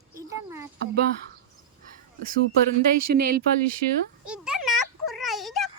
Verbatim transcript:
అబ్బా సూపర్ ఉంది Aishu nail polish.